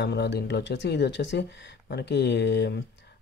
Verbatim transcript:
camera దీంట్లో వచ్చేసి ఇది వచ్చేసి మనకి